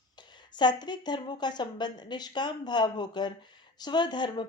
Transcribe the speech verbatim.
सात्विक धर्मों का संबंध निष्काम भाव होकर स्वधर्म